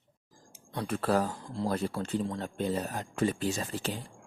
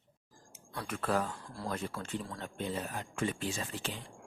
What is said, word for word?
En tout cas, moi je continue mon appel à tous les pays africains